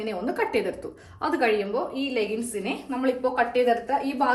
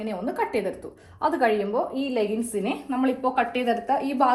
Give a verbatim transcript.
ഇങ്ങനെ ഒന്ന് കട്ട് ചെയ്തെടുത്തു. അത് കഴിയുമ്പോൾ ഈ ലെഗിൻസിനെ നമ്മളിപ്പോൾ കട്ട് ചെയ്തെടുത്ത ഈ